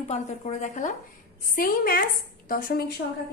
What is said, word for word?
রূপান্তর করে দেখালাম। সেম অ্যাজ দশমিক সংখ্যা